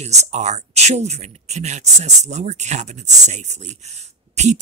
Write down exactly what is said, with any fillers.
are children can access lower cabinets safely, people